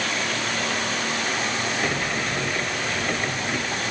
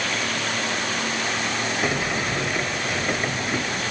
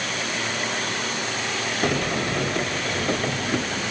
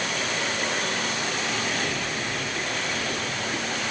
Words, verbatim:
(no speech)